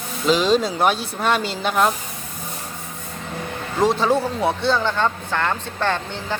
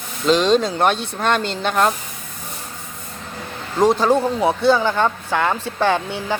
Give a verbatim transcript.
หรือหนึ่งร้อยยี่สิบห้ามิลนะครับรูทะลุของหัวเครื่องนะครับสามสิบแปดมิลนะครับ